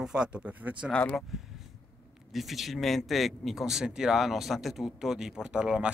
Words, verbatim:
fatto per perfezionarlo difficilmente mi consentirà, nonostante tutto, di portarlo alla massima